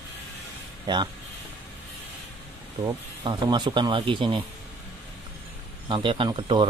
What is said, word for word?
ya. Tuh, langsung masukkan lagi sini, nanti akan kedor.